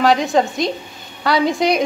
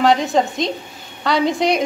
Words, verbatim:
हमारी सब्जी, हम इसे